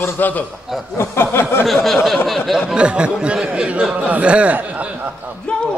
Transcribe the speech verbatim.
portato.